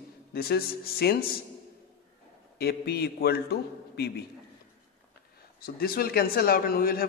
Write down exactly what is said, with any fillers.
This is since A P equal to P B. So this will cancel out and we will have